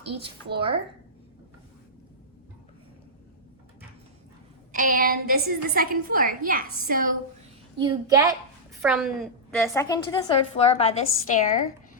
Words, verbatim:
each floor. And this is the second floor, yeah. So you get from the second to the third floor by this stair,